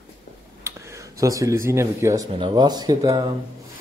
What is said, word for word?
Zoals jullie zien heb ik juist mijn afwas gedaan.